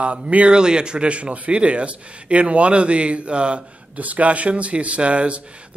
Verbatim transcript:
uh, merely a traditional fideist. In one of the uh, discussions, he says